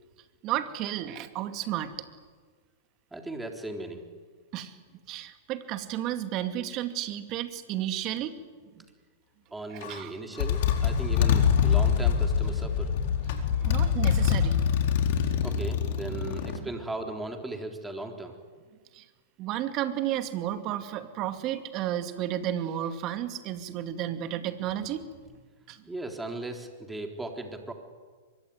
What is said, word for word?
Not kill, outsmart. I think that's same meaning. But customers benefits from cheap rates initially. On the initially, I think even long-term customers suffer. Not necessary. Okay, then explain how the monopoly helps the long term. One company has more prof- profit, uh, is greater than more funds, is greater than better technology. Yes, unless they pocket the pro.